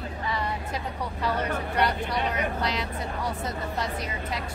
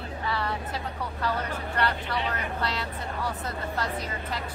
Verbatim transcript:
Uh, typical colors of drought tolerant plants, and also the fuzzier texture.